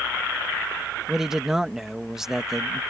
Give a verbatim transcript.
What he did not know was that the